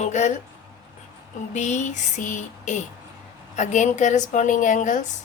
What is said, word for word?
angle B C A. Again corresponding angles